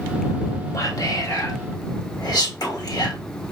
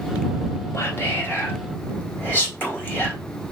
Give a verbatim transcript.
manera estudia